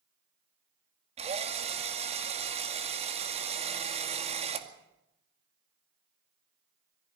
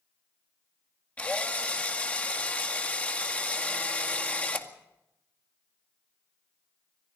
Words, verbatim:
(no speech)